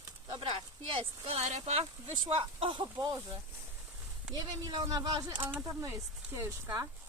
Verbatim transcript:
Dobra, jest kalarepa, wyszła, o Boże, nie wiem ile ona waży, ale na pewno jest ciężka.